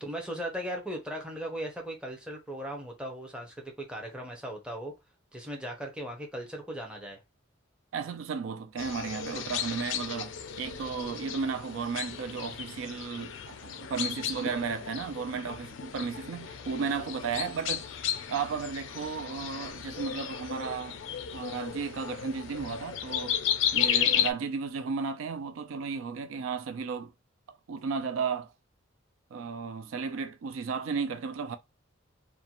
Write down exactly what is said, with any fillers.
तो मैं सोच रहा था कि यार कोई उत्तराखंड का कोई ऐसा कोई कल्चरल प्रोग्राम होता हो, सांस्कृतिक कोई कार्यक्रम ऐसा होता हो जिसमें जाकर के वहाँ के कल्चर को जाना जाए। ऐसे तो सर बहुत होते हैं हमारे यहाँ पे उत्तराखंड में। मतलब एक तो ये तो मैंने आपको गवर्नमेंट जो ऑफिशियल परमिसेस वगैरह में रहता है ना, गवर्नमेंट ऑफिस परमिसेस में, वो मैंने आपको बताया है। बट आप अगर देखो जैसे मतलब हमारा राज्य का गठन जिस दिन हुआ था, तो ये राज्य दिवस जब हम मनाते हैं, वो तो चलो ये हो गया कि हाँ सभी लोग उतना ज़्यादा सेलिब्रेट उस हिसाब से नहीं करते। मतलब